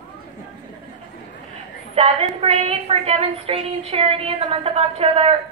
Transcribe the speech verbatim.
Seventh grade for demonstrating charity in the month of October.